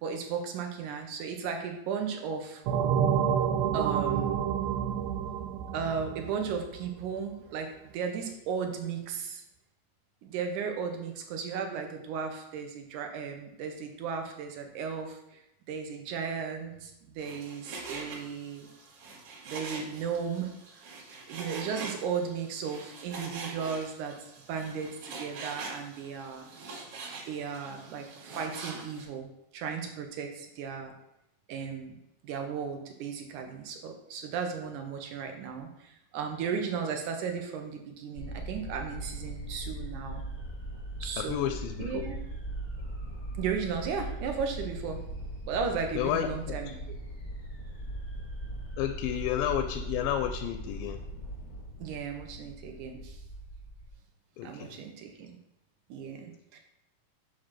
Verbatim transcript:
but it's Vox Machina. So it's like a bunch of um uh, a bunch of people, like they're this odd mix. They're very odd mix because you have like the dwarf, there's a dra um, there's a dwarf, there's an elf, there's a giant, there's a there's a gnome. You know, it's just this odd mix of individuals that banded together, and they are they are like fighting evil, trying to protect their um their world basically. So so that's the one I'm watching right now. Um, the originals, I started it from the beginning. I think I'm in season two now. So, have you watched this before? The originals, yeah, yeah, I've watched it before, but that was like a really why... long time. Okay, you're not watching. You're not watching it again. Yeah, I'm watching it again. Okay. I'm watching it again. Yeah.